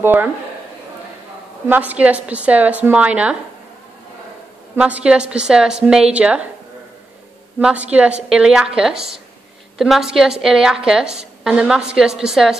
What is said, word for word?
Borum, Musculus procerus minor, Musculus procerus major, Musculus iliacus, the Musculus iliacus and the Musculus procerus